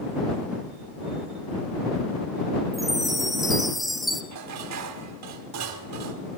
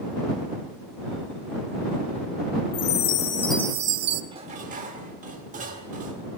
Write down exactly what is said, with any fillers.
(no speech)